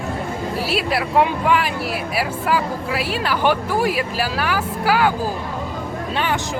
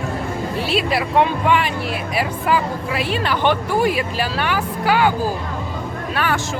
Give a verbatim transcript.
Лідер компанії Ерсак Україна готує для нас каву нашу.